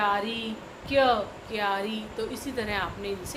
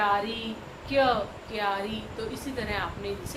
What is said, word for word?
क्यारी, क्य, क्यारी। तो इसी तरह आपने इनसे